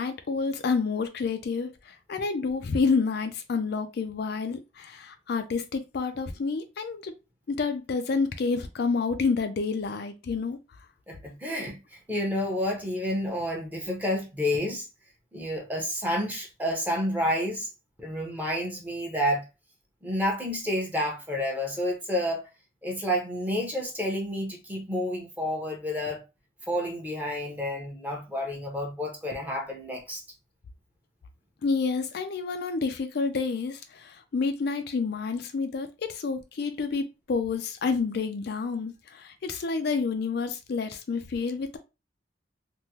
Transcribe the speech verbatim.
Night owls are more creative, and I do feel nights unlock a wild artistic part of me, and that doesn't came, come out in the daylight, you know. You know what? Even on difficult days, you, a sun a sunrise reminds me that nothing stays dark forever. So it's a it's like nature's telling me to keep moving forward without falling behind and not worrying about what's going to happen next. Yes, and even on difficult days, midnight reminds me that it's okay to be paused and break down. It's like the universe lets me feel with